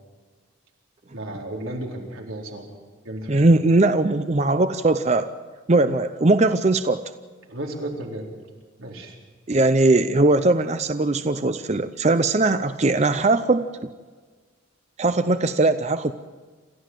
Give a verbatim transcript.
مع اورلاندو كان حاجه صعبه جامد فشخ. مم، لا و- ومع اوكسفورد ف مرعب مرعب وممكن ياخد فين سكوت. بس كده جامد برضه. ماشي. يعني هو يعتبر من احسن برضه سمول فورز في اللعب. فانا بس انا اوكي انا هاخد هاخد مركز ثلاثه هاخد